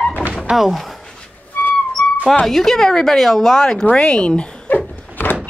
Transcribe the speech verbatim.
Oh. Wow, you give everybody a lot of grain.